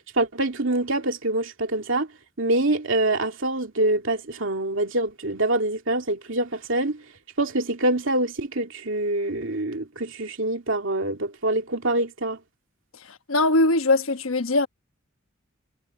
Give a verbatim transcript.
Je parle pas du tout de mon cas parce que moi je suis pas comme ça, mais euh, à force de passer, enfin on va dire de- d'avoir des expériences avec plusieurs personnes, je pense que c'est comme ça aussi que tu que tu finis par euh, bah, pouvoir les comparer, et cetera. Non, oui, oui, je vois ce que tu veux dire.